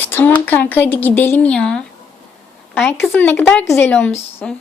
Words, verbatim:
Tamam kanka hadi gidelim ya. Ay kızım ne kadar güzel olmuşsun.